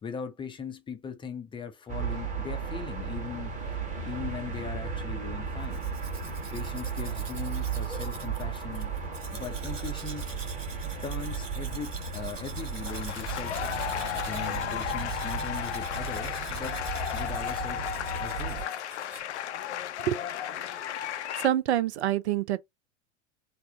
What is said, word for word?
Without patience, people think they are falling, they are failing, even even when they are actually doing fine. Patience gives room for self-compassion, but impatience turns every uh, every delay into selfish. We need patience not only with others but with ourselves as well. Sometimes I think that